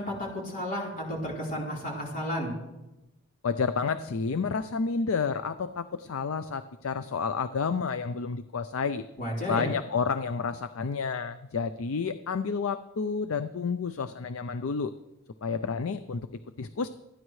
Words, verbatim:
tanpa takut salah atau terkesan asal-asalan. Wajar banget sih merasa minder atau takut salah saat bicara soal agama yang belum dikuasai. Wajar ya? Banyak orang yang merasakannya. Jadi, ambil waktu dan tunggu suasana nyaman dulu supaya berani untuk ikut diskusi.